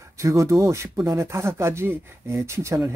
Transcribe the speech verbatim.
적어도 십 분 안에 다섯 가지 칭찬을